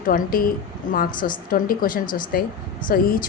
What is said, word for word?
Twenty marks వస్తాయి, twenty questions వస్తాయి. So each